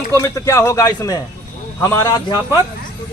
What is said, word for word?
को मित्र क्या होगा इसमें? हमारा अध्यापक